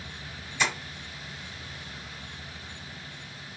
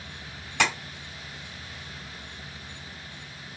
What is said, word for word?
(no speech)